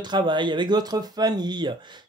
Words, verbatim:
travail, avec votre famille,